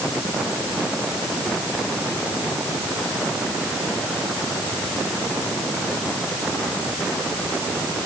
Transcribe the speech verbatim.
(no speech)